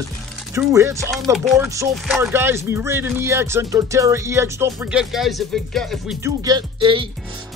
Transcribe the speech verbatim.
Two hits on the board so far, guys. Me Raiden E X and Torterra E X. Don't forget, guys, if it got, if we do get a